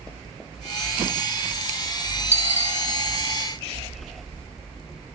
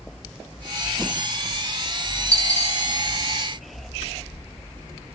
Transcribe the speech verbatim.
(no speech)